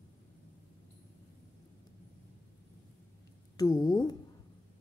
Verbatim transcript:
two